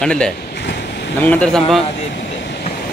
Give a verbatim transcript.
കണ്ടില്ലേ നമുക്കങ്ങനത്തെ ഒരു സംഭവം